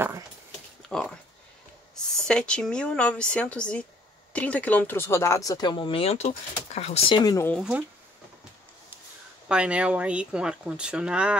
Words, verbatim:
Tá, ó, sete mil novecentos e trinta quilômetros rodados até o momento, carro seminovo, painel aí com ar-condicionado,